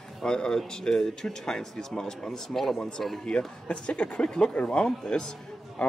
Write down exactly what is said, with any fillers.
uh, uh, two times these mouse buttons, smaller ones over here. Let's take a quick look around this.